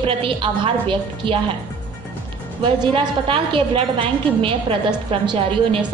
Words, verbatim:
प्रति आभार व्यक्त किया है। वह जिला अस्पताल के ब्लड बैंक में पदस्थ कर्मचारियों ने